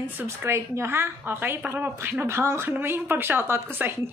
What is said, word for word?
Subscribe nyo ha, okay? Para mapakinabangan ko naman yung pag-shoutout ko sa inyo.